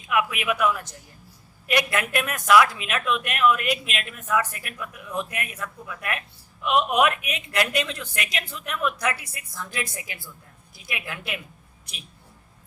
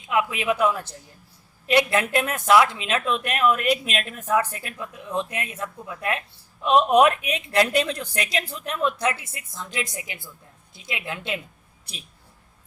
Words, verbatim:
आपको ये पता होना चाहिए। एक घंटे में साठ मिनट होते हैं और एक मिनट में साठ सेकंड होते हैं, ये सबको पता है। और एक घंटे में जो सेकंड्स होते हैं वो थर्टी सिक्स हंड्रेड सेकेंड्स होते हैं, ठीक है, घंटे में। ठीक,